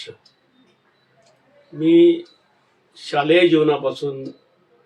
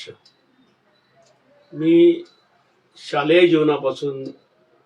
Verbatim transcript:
मी शालेय जीवनापासून